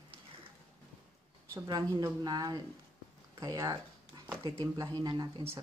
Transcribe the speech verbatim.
Sobrang hinog na, kaya titimplahin na natin sa